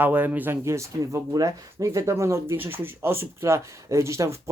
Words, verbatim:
z angielskim w ogóle. No i wiadomo, no, większość osób, która gdzieś tam w